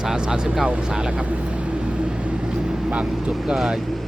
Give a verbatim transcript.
สามสิบเก้าองศาแล้วครับบางจุดก็